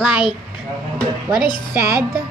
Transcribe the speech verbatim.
Like what I said.